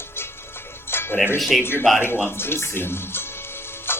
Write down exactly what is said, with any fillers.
whatever shape your body wants to assume.